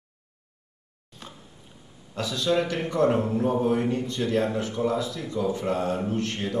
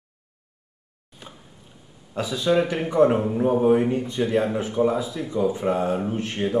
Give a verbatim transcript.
Assessore Trincone, un nuovo inizio di anno scolastico fra luci ed